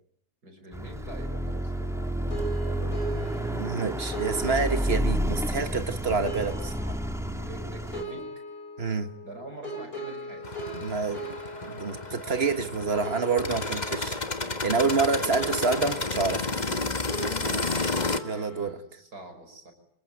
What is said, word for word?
Mich vill mingla i مش اسمها ريكيافيك، مستحيل كانت تختار على بالك بصراحة. ريكيافيك امم ده انا اول مره اسمع الكلمه دي في حياتي. ما ما اتفاجئتش بصراحة، أنا برضه ما كنتش يعني أول مرة اتسألت السؤال ده ما كنتش أعرف. يلا دورك. صعب الصراحه.